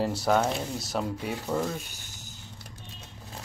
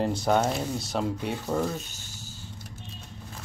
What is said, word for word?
Inside some papers.